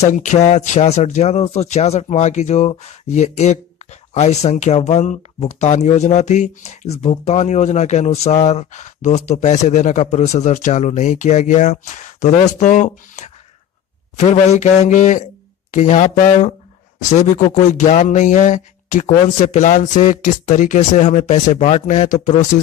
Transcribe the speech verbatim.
संख्या छियासठ जी हाँ दोस्तों, छियासठ माह की जो ये एक आय संख्या वन भुगतान योजना थी। इस भुगतान योजना के अनुसार दोस्तों पैसे देने का प्रोसीजर चालू नहीं किया गया। तो दोस्तों फिर वही कहेंगे कि यहाँ पर सेबी को कोई ज्ञान नहीं है कि कौन से प्लान से किस तरीके से हमें पैसे बांटने हैं। तो प्रोसीजर